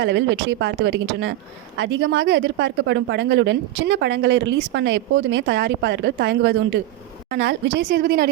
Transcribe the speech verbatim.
அளவில் வெற்றியை பார்த்து வருகின்றன. அதிகமாக எதிர்பார்க்கப்படும் படங்களுடன் சின்ன படங்களை ரிலீஸ் பண்ண எப்போதுமே தயாரிப்பாளர்கள் தயங்குவதுண்டு. ஆனால் விஜய் சேதுபதி